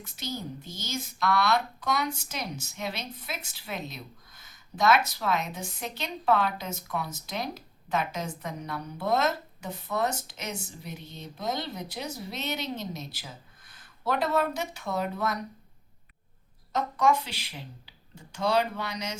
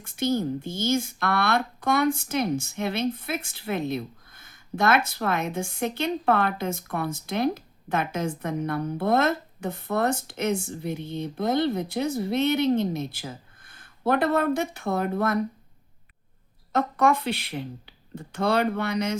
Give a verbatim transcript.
sixteen. These are constants having fixed value. That's why the second part is constant, that is the number. The first is variable, which is varying in nature. What about the third one? A coefficient. The third one is